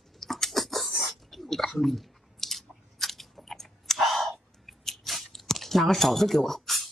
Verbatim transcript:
拿个勺子给我。